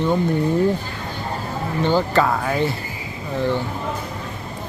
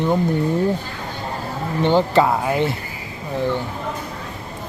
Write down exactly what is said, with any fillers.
เนื้อหมูเนื้อไก่เออ